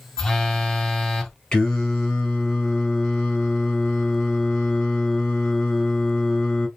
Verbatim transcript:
Do